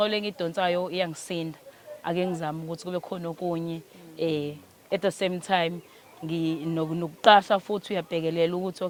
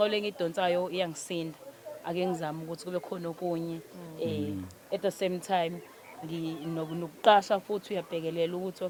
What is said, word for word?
Olenye idonsayo iyangisinda ake ngizama ukuthi kube khona okunye eh at the same time nginokuqasha futhi uyabhekelela ukuthi